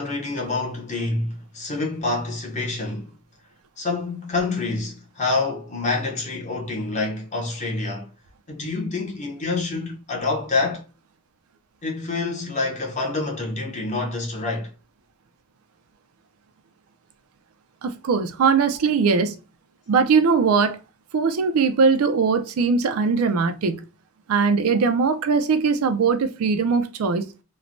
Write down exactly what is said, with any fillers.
reading about the civic participation. Some countries have mandatory voting, like Australia. Do you think India should adopt that? It feels like a fundamental duty, not just a right. Of course, honestly, yes. But you know what? Forcing people to vote seems undramatic. And a democracy is about freedom of choice.